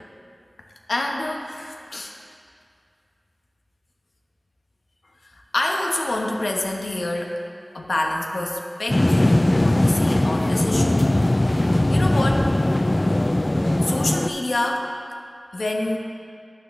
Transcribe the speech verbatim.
And I also want to present here a balanced perspective on the same on this issue. You know what? Social media, when